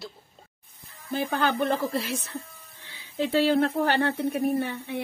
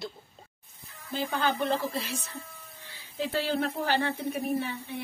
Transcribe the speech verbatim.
May pahabol ako guys. Ito yung nakuha natin kanina. Ayan.